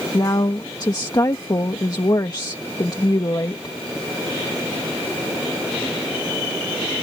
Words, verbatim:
Now, to stifle is worse than to mutilate.